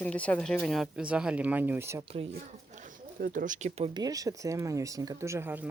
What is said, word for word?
сімдесят гривень взагалі манюся приїхав. Тут трошки побільше, це манюсенька, дуже гарна.